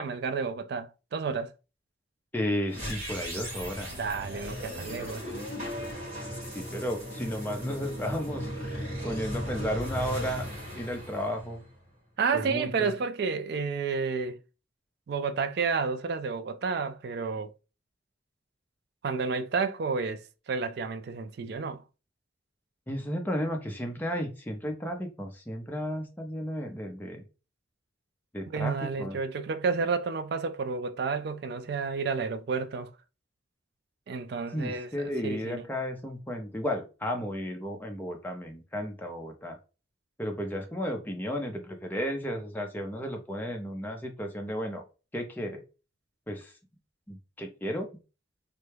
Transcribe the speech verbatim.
a Melgar de Bogotá? ¿Dos horas? Eh, sí, por ahí dos horas. Dale, no queda tan lejos. Sí, pero si nomás nos estábamos poniendo a pensar una hora ir al trabajo, Ah, es sí, pero es mucho. porque eh, Bogotá queda a dos horas de Bogotá, pero cuando no hay taco es relativamente sencillo, ¿no? Y ese es el problema, que siempre hay, siempre hay tráfico, siempre va a estar lleno de, de, de, de Bueno, dale, yo, tráfico. yo creo que hace rato no paso por Bogotá algo que no sea ir al aeropuerto. Sí, es Entonces, que sí, vivir sí. acá es un cuento. Igual, amo vivir bo- en Bogotá, me encanta Bogotá. Pero pues ya es como de opiniones, de preferencias, o sea, si a uno se lo pone en una situación de, bueno, ¿qué quiere? Pues, ¿qué quiero?